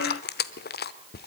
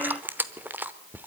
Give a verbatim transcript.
(no speech)